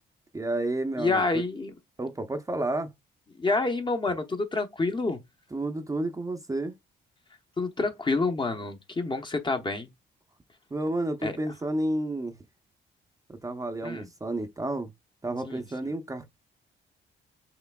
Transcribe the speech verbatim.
E aí, meu E amigo? aí, Opa, pode falar. e aí, meu mano, tudo tranquilo? Tudo, tudo e com você. Tudo tranquilo, mano. Que bom que você tá bem. Meu mano, eu tô É, pensando em. Eu tava ali hum, almoçando e tal. Tava sim, pensando em sim. um carro.